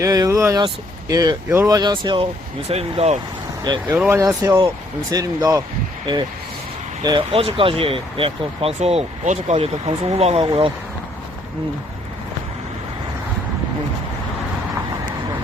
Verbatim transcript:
예, 여러분 안녕하세요. 예, 여러분 안녕하세요. 윤세일입니다. 예, 여러분 안녕하세요. 윤세일입니다. 예, 예, 어제까지, 예, 또 방송, 어제까지 또 방송 후방하고요. 음. 음.